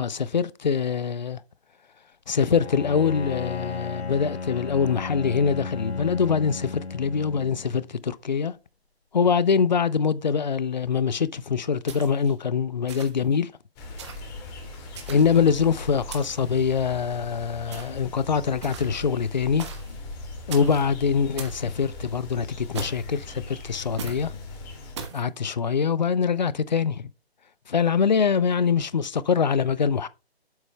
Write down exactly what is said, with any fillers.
آه، سافرت آه، سافرت الأول، آه، بدأت بالأول محلي هنا داخل البلد، وبعدين سافرت ليبيا، وبعدين سافرت تركيا. وبعدين بعد مدة بقى ال- ما مشيتش في مشوار التجارة مع إنه كان مجال جميل، إنما لظروف خاصة بيا انقطعت، رجعت للشغل تاني. وبعدين سافرت برضو نتيجة مشاكل، سافرت السعودية، قعدت شوية وبعدين رجعت تاني. فالعملية يعني مش مستقرة على مجال محدد.